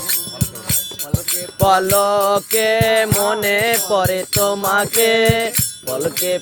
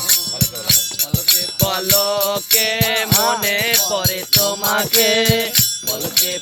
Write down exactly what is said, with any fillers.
পলকে মনে পড়ে তোমাকে, পলকে